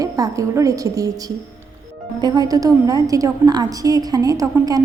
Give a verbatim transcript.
বাকিগুলো রেখে দিয়েছি। ভাববে হয়তো তোমরা যে যখন আছি এখানে তখন কেন